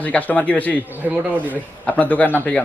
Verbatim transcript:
Customer কি বেশি? মোটামুটি ভাই। আপনার দোকানের নাম ঠিকানা?